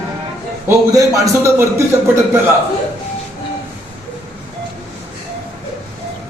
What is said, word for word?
हो उद्या माणसं तर मरतील टप्प्याटप्प्याला.